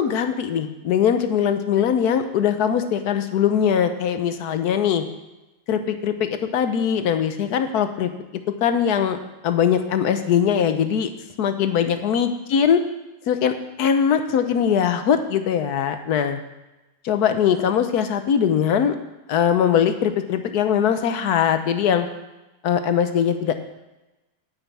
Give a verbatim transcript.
ganti nih dengan cemilan-cemilan yang udah kamu sediakan sebelumnya. Kayak misalnya nih, keripik-keripik itu tadi. Nah, biasanya kan kalau keripik itu kan yang, eee, banyak M S G-nya ya, jadi semakin banyak micin, semakin enak, semakin yahut gitu ya. Nah, coba nih kamu siasati dengan, eee, membeli keripik-keripik yang memang sehat. Jadi yang, eee, M S G-nya tidak